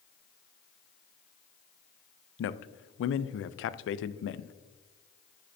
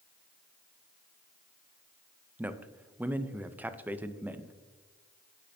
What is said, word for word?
Note: women who have captivated men.